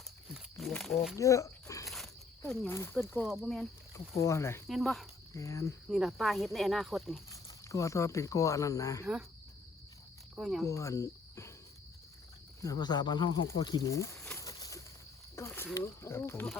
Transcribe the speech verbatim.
บวกออกเยอะต้นอย่างต้นกอบ่แม่นก็กออะไรแม่นบ่แม่นนี่ล่ะปลาเห็ดในอนาคตนี่กอตัวเป็นกอนั่นนะฮะกออย่างกอในภาษาบ้านห้องห้องกอขี้หมูกอขี้หมูโอ้